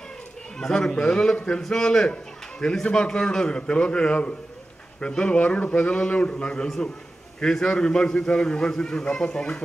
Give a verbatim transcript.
Sir ప్రజలకు తెలిసిన వాళ్ళే తెలిసి మాట్లాడదు, తెలియక కాదు. పెద్దలు వారు కూడా ప్రజలలో ఉంటారు, నాకు తెలుసు. కేసీఆర్ విమర్శించాలని విమర్శించడం తప్ప ప్రభుత్వం